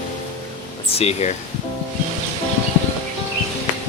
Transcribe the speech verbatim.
Let's see here.